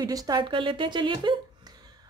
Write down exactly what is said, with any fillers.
Video start कर लेते हैं। चलिए फिर